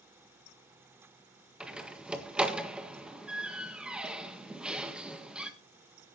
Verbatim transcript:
(no speech)